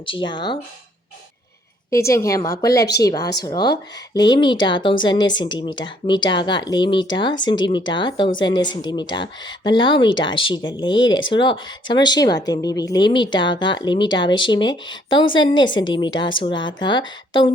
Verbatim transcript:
ကြည့်ရအောင်လေ့ကျင့်ခန်းမှာကွက်လက်ဖြည့်ပါဆိုတော့၄မီတာ၃၂စင်တီမီတာမီတာက၄မီတာစင်တီမီတာ၃၂စင်တီမီတာဘယ်လောက်မီတာရှိသလဲတဲ့ဆိုတော့ဆရာမရှေ့မှာသင်ပြီးပြီ၄မီတာက၄မီတာပဲရှိမယ်၃၂စင်တီမီတာဆိုတာက